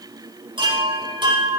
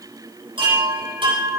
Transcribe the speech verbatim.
(no speech)